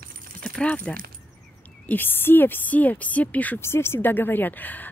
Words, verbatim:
Это правда. И все, все, все пишут, все всегда говорят,